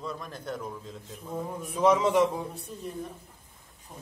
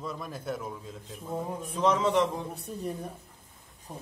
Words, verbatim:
Suvarma nə təhər olur belə fermada? Suvarma da bu...